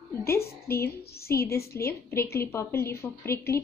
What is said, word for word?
This leaf, see this leaf, prickly purple leaf of prickly